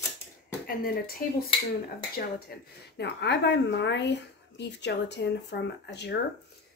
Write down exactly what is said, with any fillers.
and then a tablespoon of gelatin. Now, I buy my beef gelatin from Azure.